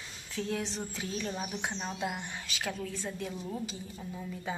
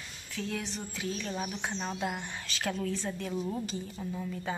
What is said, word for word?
Fiz o trilho lá do canal da, acho que é Luísa Delug, o nome da